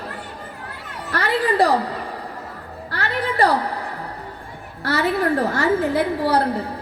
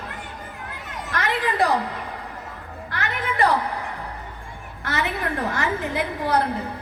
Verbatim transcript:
ആരെങ്കിലും ഉണ്ടോ? ആരെങ്കിലും ഉണ്ടോ? ആരെങ്കിലും ഉണ്ടോ? ആരും എല്ലാവരും പോവാറുണ്ട്.